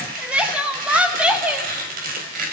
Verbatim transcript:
Deixa, mami!